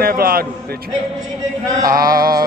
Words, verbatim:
Vládu. A